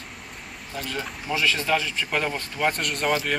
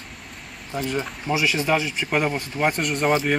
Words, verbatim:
Także może się zdarzyć przykładowo sytuacja, że załadujemy